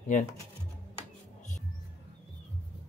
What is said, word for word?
Yan.